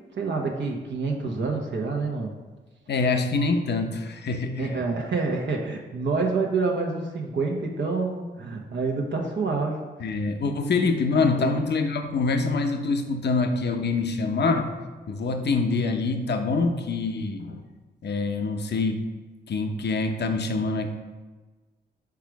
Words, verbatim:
Sei lá, daqui quinhentos anos, será, né, mano? É, acho que nem tanto. É, nós vai durar mais uns cinquenta, então ainda tá suave. É, ô Felipe, mano, tá muito legal a conversa, mas eu tô escutando aqui alguém me chamar. Eu vou atender ali, tá bom? Que é, eu não sei quem, quem é que tá me chamando aqui